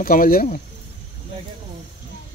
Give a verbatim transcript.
कमल जी